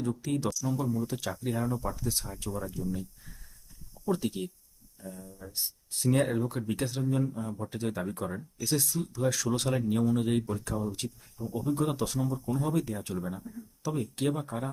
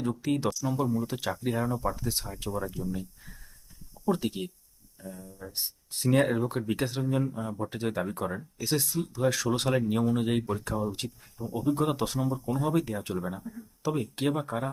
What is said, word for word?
যুক্তি দশ নম্বর মূলত চাকরি হারানো প্রার্থীদের সাহায্য করার জন্যই। অপরদিকে সিনিয়র অ্যাডভোকেট বিকাশ রঞ্জন ভট্টাচার্য দাবি করেন, এসএসসি দু হাজার ষোলো সালের নিয়ম অনুযায়ী পরীক্ষা হওয়া উচিত এবং অভিজ্ঞতা দশ নম্বর কোনোভাবেই দেওয়া চলবে না। তবে কে বা কারা